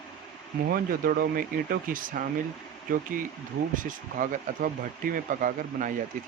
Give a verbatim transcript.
मोहनजोदड़ो में ईंटों की शामिल जो कि धूप से सुखाकर अथवा भट्टी में पकाकर बनाई जाती थी।